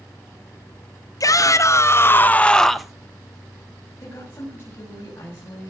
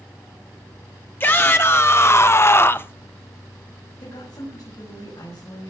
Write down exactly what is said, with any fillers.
Get off!